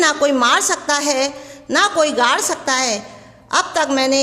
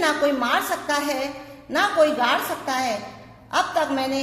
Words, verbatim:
ना कोई मार सकता है ना कोई गाड़ सकता है। अब तक मैंने